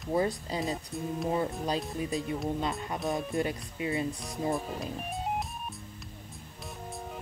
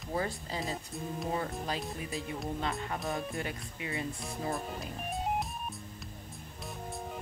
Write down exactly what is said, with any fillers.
worse, and it's more likely that you will not have a good experience snorkeling.